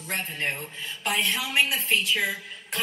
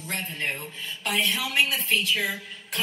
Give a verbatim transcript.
revenue by helming the feature